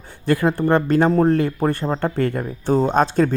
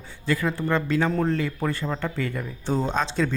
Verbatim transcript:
যেখানে তোমরা বিনামূল্যে পরিষেবাটা পেয়ে যাবে। তো আজকের